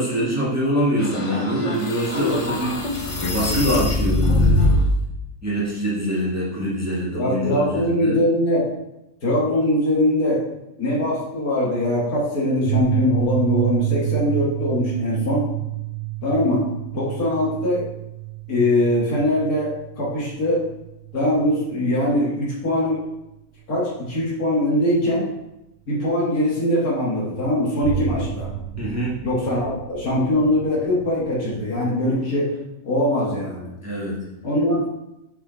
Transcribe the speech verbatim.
sürede şampiyon olamıyorsan yani. Biraz da bir baskı da artıyor. Yöneticiler üzerinde, kulüp üzerinde, oyuncular üzerinde. Trabzon üzerinde ne baskı vardı ya? Kaç senede şampiyon olamıyor olamıyor. seksen dörtte olmuş en son. Tamam mı? doksan altıda e, Fener'le kapıştı. Daha yani üç puan kaç? iki üç puan öndeyken bir puan gerisinde tamamladı. Tamam mı? Son iki maçta. Hı hı. doksan altıda. Şampiyonluğu bile kıl payı kaçırdı. Yani böyle bir şey olamaz yani. Evet. Ondan